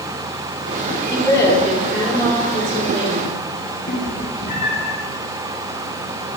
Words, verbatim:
He lived in Panama, Pennsylvania.